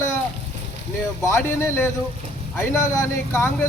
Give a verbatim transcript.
బాడీనే లేదు. అయినా కానీ కాంగ్రెస్